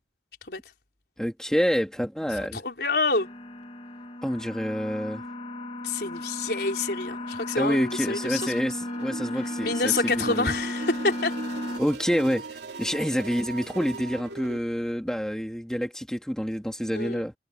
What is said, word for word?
Je suis trop bête. Ok, pas C'est mal. trop bien! Oh, on dirait. euh, C'est une vieille série, hein. Je crois que c'est Ah vraiment oui, une ok, des séries de c'est vrai, c'est... science-fi. c'est- Ouais, ça se voit que c'est c'est assez vieux, mille neuf cent quatre-vingts. maintenant. Ok, ouais. Je- Ils avaient, ils aimaient trop les délires un peu euh, bah, galactiques et tout dans, les, dans ces Mm. années-là.